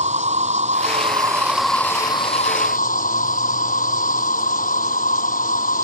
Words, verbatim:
(no speech)